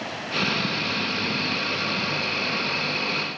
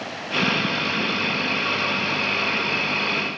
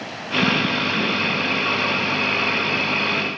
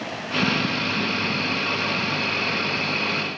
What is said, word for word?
(no speech)